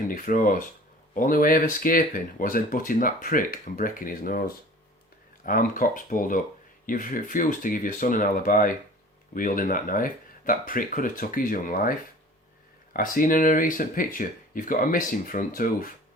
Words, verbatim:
He froze. Only way of escaping was then putting that prick and breaking his nose. Armed cops pulled up. You've refused to give your son an alibi. Wielding that knife, that prick could have took his young life. I've seen in a recent picture you've got a missing front tooth.